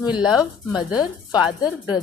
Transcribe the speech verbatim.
We love mother, father, brother.